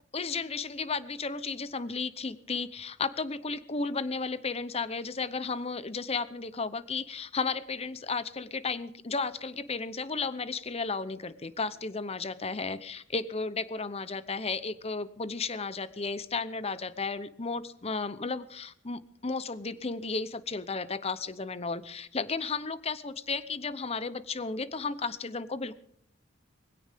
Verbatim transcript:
इस जनरेशन के बाद भी चलो चीज़ें सँभली, ठीक थी। अब तो बिल्कुल ही कूल बनने वाले पेरेंट्स आ गए। जैसे अगर हम जैसे आपने देखा होगा कि हमारे पेरेंट्स आजकल के टाइम जो आजकल के पेरेंट्स हैं, वो लव मैरिज के लिए अलाउ नहीं करते। कास्टिज़्म आ जाता है, एक डेकोरम आ जाता है, एक पोजीशन आ जाती है, स्टैंडर्ड आ जाता है। मोस्ट अ, मतलब म मोस्ट ऑफ द थिंग यही सब चलता रहता है, कास्टिज़्म एंड ऑल। लेकिन हम लोग क्या सोचते हैं कि जब हमारे बच्चे होंगे, तो हम कास्टिज़्म को बिल्कुल